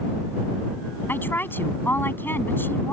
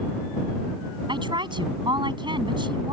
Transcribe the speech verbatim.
I try to, all I can, but she won't.